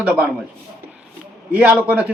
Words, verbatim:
દબાણમાં છે એ આ લોકો નથી